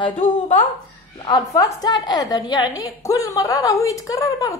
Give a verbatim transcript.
ذهب الفاظ تاع الأذان، يعني كل مرة راهو يتكرر مرة